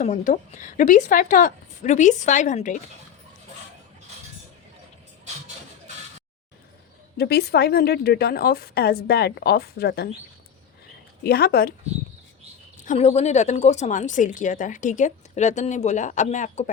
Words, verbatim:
Sumanta rupees five rupees five hundred rupees five hundred return of as bad of रतन। यहाँ पर हम लोगों ने रतन को सामान सेल किया था, ठीक है। रतन ने बोला अब मैं आपको